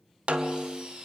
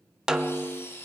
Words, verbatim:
(no speech)